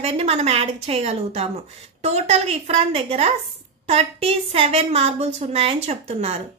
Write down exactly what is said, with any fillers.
అవన్నీ మనం యాడ్ చేయగలుగుతాము. టోటల్గా ఇఫ్రాన్ దగ్గర థర్టీ సెవెన్ మార్బుల్స్ ఉన్నాయని చెప్తున్నారు.